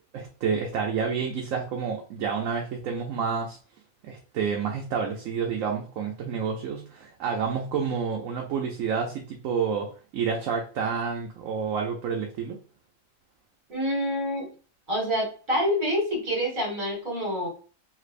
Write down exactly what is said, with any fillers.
Este, estaría bien quizás como ya una vez que estemos más, este, más establecidos, digamos, con estos negocios, hagamos como una publicidad así tipo ir a Shark Tank o algo por el estilo. Mm, o sea, tal vez si quieres llamar como